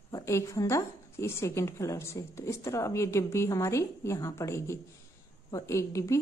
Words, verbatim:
और एक फंदा इस सेकंड कलर से। तो इस तरह अब ये डिब्बी हमारी यहाँ पड़ेगी और एक डिब्बी